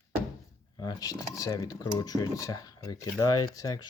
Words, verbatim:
Бачите, це відкручується, викидається, якщо